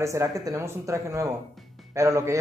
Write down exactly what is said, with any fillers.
Parecerá que tenemos un traje nuevo, pero lo que